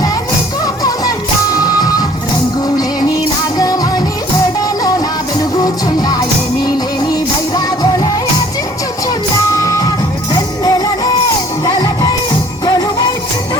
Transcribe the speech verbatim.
రంగులేని నాగమణి మెడలో నా వెలుగుచుండా ఏమీ లేని భైరాగోలే యాచించుచుండా వెన్నెలనే తలపై కొలువై చుట్టూ